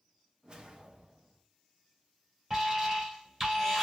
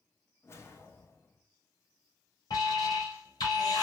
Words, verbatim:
(no speech)